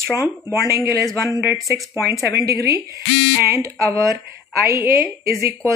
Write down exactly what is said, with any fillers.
strong. Bond angle is one hundred six point seven degree and our I A is equal